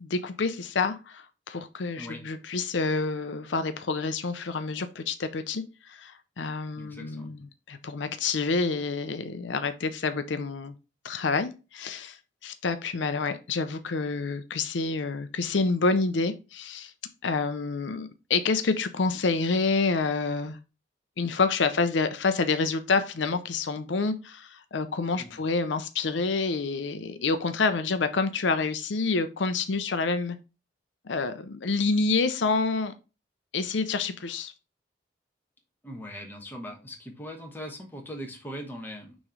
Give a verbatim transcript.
Découper, c'est ça? Pour que je Oui. je puisse, heu, voir des progressions au fur et à mesure, petit à petit. Hem, Exactement. bah, pour m'activer et arrêter de saboter mon travail. C'est pas plus mal, ouais. J'avoue que que c'est, heu, que c'est une bonne idée. Hem et qu'est-ce que tu conseillerais, heu, une fois que je suis à face des face à des résultats finalement qui sont bons, heu, comment je Mmh mh. pourrais m'inspirer et et au contraire me dire: «Bah, comme tu as réussi, heu, continue sur la même, heu, lignée sans essayer de chercher plus»? Ouais, bien sûr. Bah, ce qui pourrait être intéressant pour toi d'explorer dans les